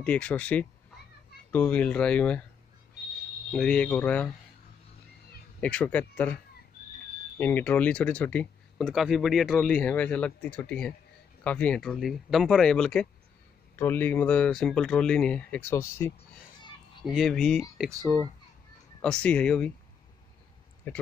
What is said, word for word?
एक सौ अस्सी टू व्हील ड्राइव में मेरी एक हो रहा है एक सौ इकहत्तर। इनकी ट्रॉली छोटी छोटी मतलब काफ़ी बढ़िया ट्रॉली है, वैसे लगती छोटी है, काफ़ी है ट्रॉली, डंपर है बल्कि ट्रॉली मतलब सिंपल ट्रॉली नहीं है। एक सौ अस्सी ये भी एक सौ अस्सी है, ये भी